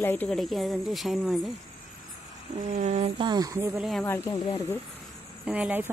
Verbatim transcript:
Light கிடைக்கும், அது வந்து ஷைன் பண்ணுது தான். அதே போல் என் வாழ்க்கை அப்படி தான் இருக்குது. என் லைஃப்